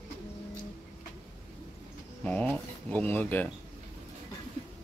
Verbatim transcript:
Nó gung nữa kìa.